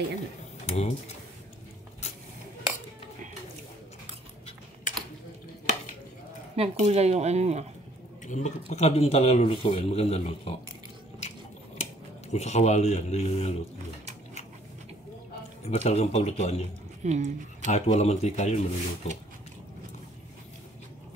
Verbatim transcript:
Hmm. Nagkulay yung ano niya. Pagka doon talaga lulutuin, maganda luto. Kung sa kawali yan, hindi yung luto. Iba talagang paglutuan niya. Hmm. Kahit wala mantika yun, maluluto.